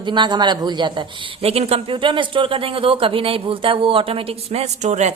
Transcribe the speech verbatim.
दिमाग हमारा भूल जाता है, लेकिन कंप्यूटर में स्टोर कर देंगे तो वो कभी नहीं भूलता है, वो ऑटोमेटिक उसमें स्टोर रहता है।